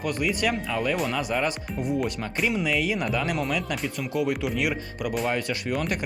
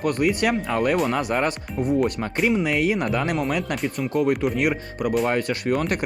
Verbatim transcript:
позиція, але вона зараз восьма. Крім неї, на даний момент на підсумковий турнір пробиваються Швіонтек,